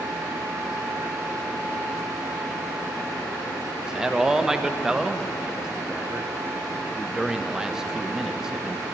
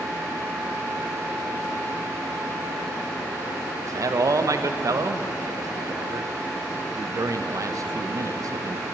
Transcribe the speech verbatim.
Is that all, my good fellow? During the last two minutes,